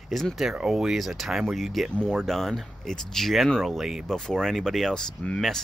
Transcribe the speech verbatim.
Isn't there always a time where you get more done? It's generally before anybody else messes